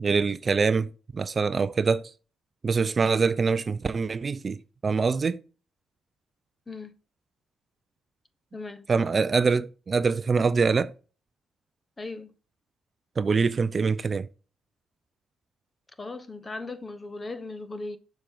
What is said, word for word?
غير الكلام مثلا او كده، بس مش معنى ذلك ان انا مش مهتم بيكي. فاهم قصدي؟ مم. تمام. فاهم؟ قادر قادر تفهمي قصدي يا لا؟ ايوه. طب قولي لي فهمت ايه من كلامي؟ خلاص انت عندك مشغولات مشغولين.